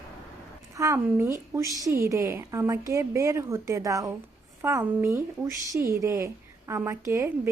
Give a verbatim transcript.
fammi uscire, আমাকে বের হতে দাও। fammi uscire, আমাকে